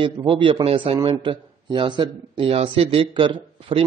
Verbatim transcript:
वो भी अपने असाइनमेंट यहाँ से यहाँ से देखकर फ्री